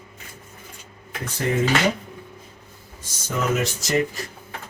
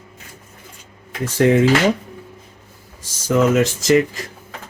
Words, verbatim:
this area. So let's check